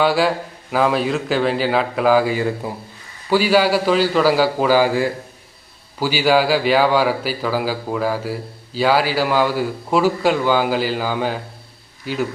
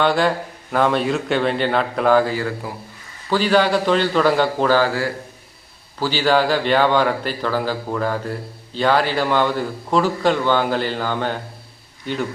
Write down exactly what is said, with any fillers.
ஆக நாம் இருக்க வேண்டிய நாட்களாக இருக்கும். புதிதாக தொழில் தொடங்கக்கூடாது, புதிதாக வியாபாரத்தை தொடங்கக்கூடாது, யாரிடமாவது கொடுக்கல் வாங்கலில் நாம் ஈடுபட